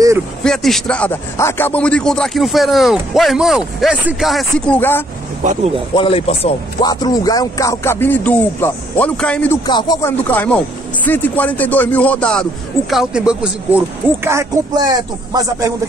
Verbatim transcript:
Fiat Strada. Acabamos de encontrar aqui no feirão. Ô irmão, esse carro é cinco lugar? É quatro lugares. Olha aí, pessoal. Quatro lugares, é um carro cabine dupla. Olha o K M do carro. Qual é o K M do carro, irmão? cento e quarenta e dois mil rodado. O carro tem bancos em couro. O carro é completo. Mas a pergunta